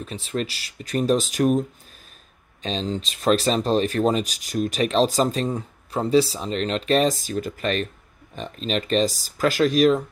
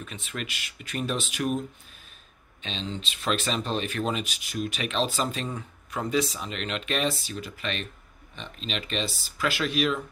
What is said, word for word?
You can switch between those two. And for example, if you wanted to take out something from this under inert gas, you would apply uh, inert gas pressure here,